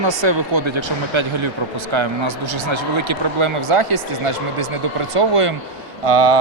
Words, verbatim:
На все виходить, якщо ми п'ять голів пропускаємо. У нас дуже, значить, великі проблеми в захисті, значить ми десь недопрацьовуємо.